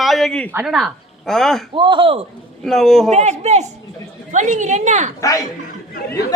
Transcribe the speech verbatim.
நாயகி அடடா ஓஹோ நான் ஓஹோ பேஸ் பேஸ் சொல்லுங்க என்ன